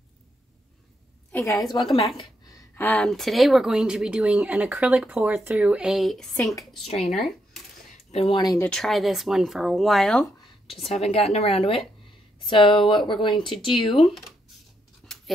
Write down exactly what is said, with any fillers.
Hey guys, welcome back. Um, today we're going to be doing an acrylic pour through a sink strainer. Been wanting to try this one for a while, just haven't gotten around to it. So what we're going to do